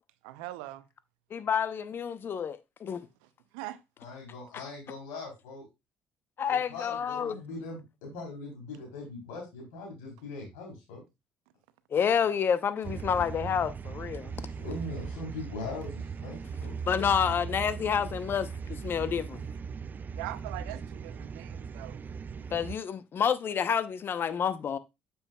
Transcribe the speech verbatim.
Oh, hello. He bodily immune to it. I ain't gonna, I ain't gonna lie, folks. I ain't gonna. It, be them, it probably didn't be that they be busting. It probably just be their house, folks. Hell yeah, some people smell like their house for real. Yeah, some people houses, man. But no, a nasty house and must smell different. Yeah, I feel like that's two different things though. Cause you mostly the house be smelling like mothball.